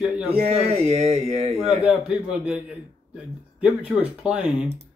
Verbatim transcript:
Yeah, yeah, yeah, yeah. Well, yeah. There are people that, that give it to us plain.